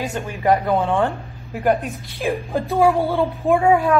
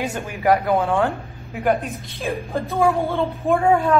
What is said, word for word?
that we've got going on. We've got these cute, adorable little porterhouse